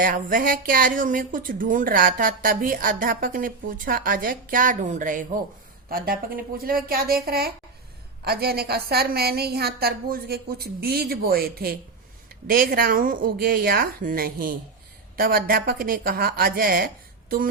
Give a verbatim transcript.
वह क्यारियों में कुछ ढूंढ रहा था, तभी अध्यापक ने पूछा, अजय क्या ढूंढ रहे हो? तो अध्यापक ने पूछ लिया, क्या देख रहा है? अजय ने कहा, सर मैंने यहाँ तरबूज के कुछ बीज बोए थे, देख रहा हूँ उगे या नहीं। तब अध्यापक ने कहा, अजय